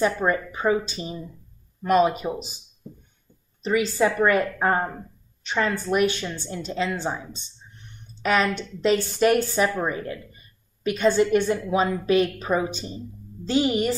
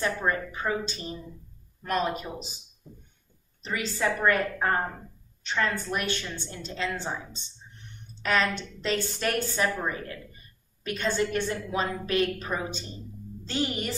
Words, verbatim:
separate protein molecules, three separate um, translations into enzymes, and they stay separated because it isn't one big protein. These